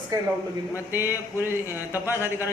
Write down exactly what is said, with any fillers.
काय लावलं गेलं मग ते पोलीस तपास अधिकारी